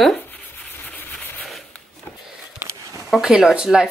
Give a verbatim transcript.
Okay, Leute, live.